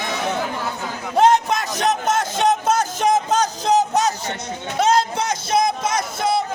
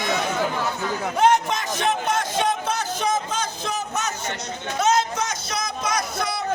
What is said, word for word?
পাঁচশো পাঁচশো পাঁচশো পাঁচশো পাঁচশো